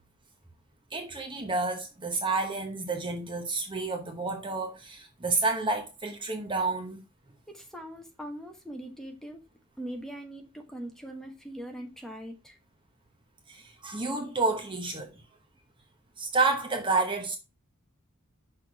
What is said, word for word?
It really does. The silence, the gentle sway of the water, the sunlight filtering down. It sounds almost meditative. Maybe I need to conquer my fear and try it. You totally should. Start with a guided